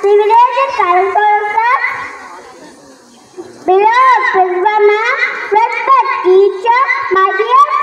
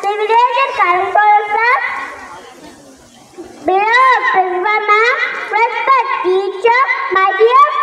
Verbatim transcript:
Divided Kalpana, beloved Prisvana, respect teacher, my dear